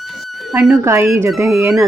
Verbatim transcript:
ಹಣ್ಣು ಕಾಯಿ ಜೊತೆ ಏನಾದರೂ